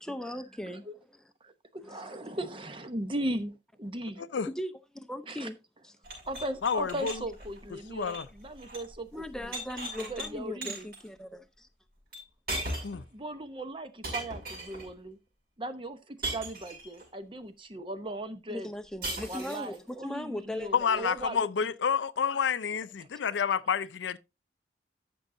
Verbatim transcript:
Chua, okay. D. D. D. Okay. On fait so cool. That me fait so cool. Mother, than you taking care of that. Bolu mo like fire to be only. That me all fit that me by there. I deal with you on one hundred. What man will tell you? Oh my, come on, boy. Oh, oh, why is it? Didn't I have a party?